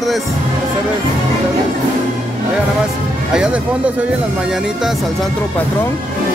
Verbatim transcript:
Buenas tardes, buenas tardes. Oiga, nada más, allá de fondo se oyen las mañanitas al Santo Patrón.